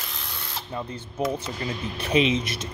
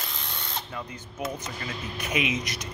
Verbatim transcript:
Now these bolts are going to be caged